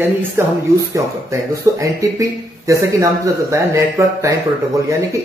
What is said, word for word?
यानी इसका हम यूज क्यों करते हैं दोस्तों? एन टी पी जैसा कि नाम पता चलता है नेटवर्क टाइम प्रोटोकॉल, यानी कि